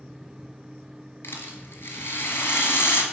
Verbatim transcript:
(no speech)